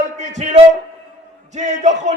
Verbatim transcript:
কি ছিল যে যখন